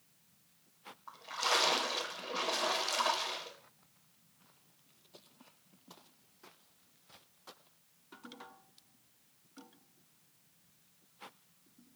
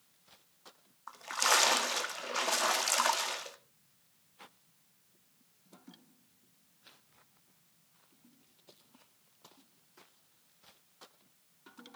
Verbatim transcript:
(no speech)